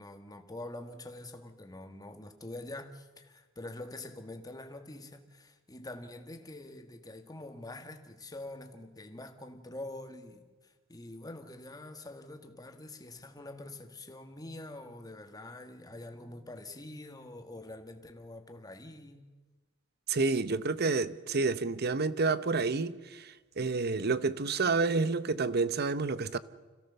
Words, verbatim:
No, no puedo hablar mucho de eso porque no, no, no estuve allá, pero es lo que se comenta en las noticias. Y también de que, de que hay como más restricciones, como que hay más control. Y, y bueno, quería saber de tu parte si esa es una percepción mía o de verdad hay, hay algo muy parecido o realmente no va por ahí. Sí, yo creo que sí, definitivamente va por ahí. Eh, lo que tú sabes es lo que también sabemos, lo que está.